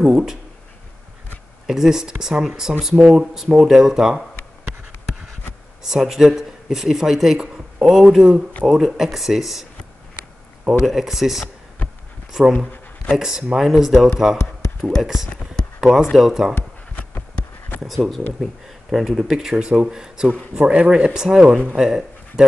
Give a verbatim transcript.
root exists some some small small delta, such that if if I take all the all the x's, all the x's from x minus delta to x plus delta. So so let me turn to the picture. So so for every epsilon, I, there